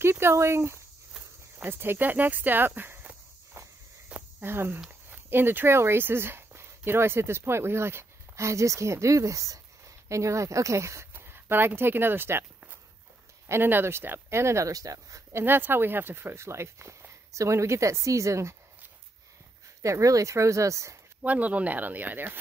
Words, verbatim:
keep going. Let's take that next step. Um, in the trail races, you'd always hit this point where you're like, I just can't do this. And you're like, okay, but I can take another step and another step and another step. And that's how we have to approach life. So when we get that season that really throws us one little gnat on the eye there.